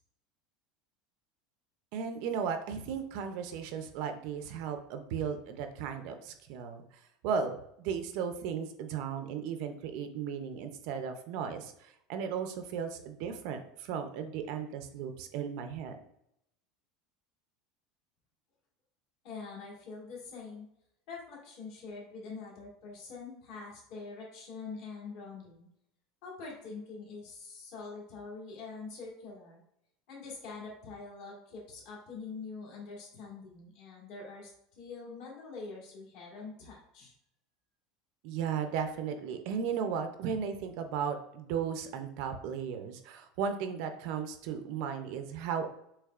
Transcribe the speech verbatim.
And you know what? I think conversations like this help uh, build that kind of skill. Well, they slow things down and even create meaning instead of noise. And it also feels different from the endless loops in my head. And I feel the same. Reflection shared with another person has direction and grounding. Overthinking is solitary and circular, and this kind of dialogue keeps opening new understanding, and there are still many layers we haven't touched. Yeah, definitely. And you know what? When I think about those on top layers, one thing that comes to mind is how